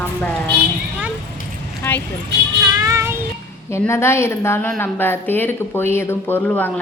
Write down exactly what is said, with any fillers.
நம்ம hi sir. என்னதான் இருந்தாலும் நம்ம தேருக்கு போய் எதுவும் பொருள் வாங்கலாம்